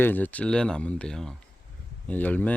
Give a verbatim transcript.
이제 찔레나무인데요. 열매